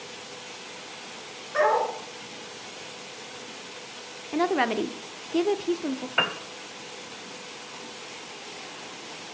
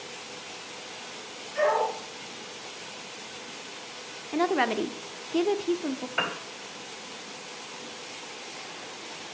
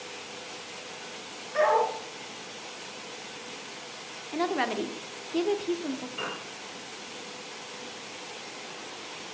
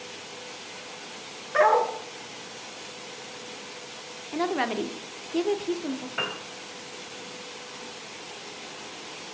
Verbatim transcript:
Another remedy. Give a teaspoonful.